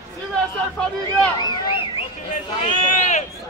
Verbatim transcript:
Silvestre, família!